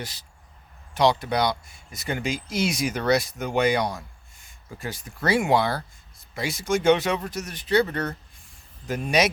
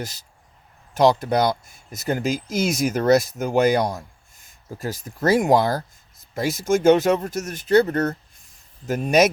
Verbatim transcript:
just talked about, it's going to be easy the rest of the way on, because the green wire basically goes over to the distributor. The negative